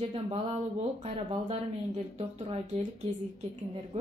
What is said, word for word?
жерден балалуу болуп кайра балдары менен келип доктурга келип кезигип кеткендер көп.